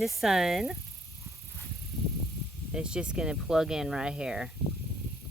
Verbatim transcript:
The sun is just going to plug in right here.